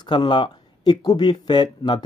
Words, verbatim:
kan la ikku bi fet na